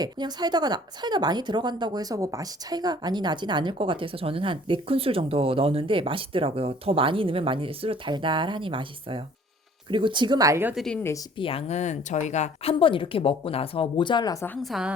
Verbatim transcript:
그냥 사이다가 나, 사이다 많이 들어간다고 해서 뭐 맛이 차이가 많이 나지는 않을 것 같아서 저는 한 네 큰술 정도 넣었는데 맛있더라고요. 더 많이 넣으면 많이 넣을수록 달달하니 맛있어요. 그리고 지금 알려드린 레시피 양은 저희가 한번 이렇게 먹고 나서 모자라서 항상